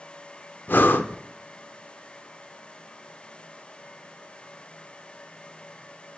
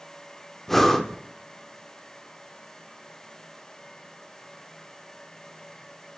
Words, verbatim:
(no speech)